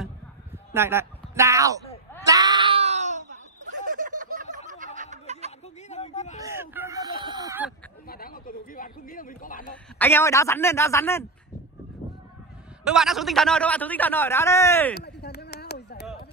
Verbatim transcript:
Này này. Nào. Nào. Anh em ơi, đá rắn lên, đá rắn lên. Đôi bạn đã xuống tinh thần rồi, đôi bạn xuống tinh thần rồi, đá đi.